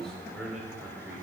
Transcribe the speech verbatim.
Vernon Concrete.